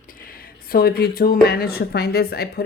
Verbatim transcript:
So if you do manage to find this, I put